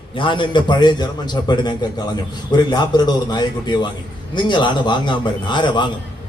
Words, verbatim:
ഞാൻ എന്റെ പഴയ ജർമ്മൻ ഷെപ്പേർഡിനെയൊക്കെ കളഞ്ഞു, ഒരു ലാബ്രഡോർ നായക്കുട്ടിയെ വാങ്ങി. നിങ്ങളാണ് വാങ്ങാൻ വരുന്നത്, ആരെ വാങ്ങും?